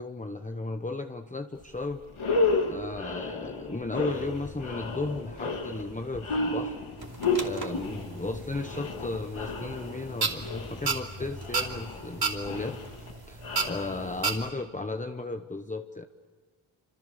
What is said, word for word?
يوم ولا حاجة، ما أنا بقول لك أنا طلعت في شرم. آه، من أول يوم مثلا من الظهر لحد المغرب في البحر. آه، واصلين الشط، واصلين المينا في مكان مختلف يعني في اليخت. آه، على المغرب، على ده المغرب بالظبط يعني.